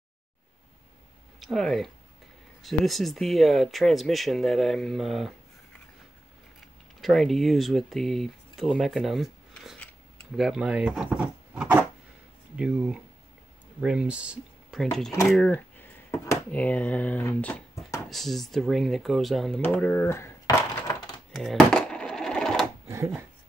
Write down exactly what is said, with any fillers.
Hi, so this is the uh, transmission that I'm uh, trying to use with the Philomecanum. I've got my new rims printed here, and this is the ring that goes on the motor, and